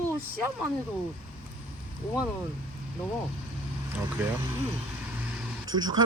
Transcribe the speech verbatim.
또 씨앗만 해도 오만 원 넘어. 어 그래요? 응. 축축한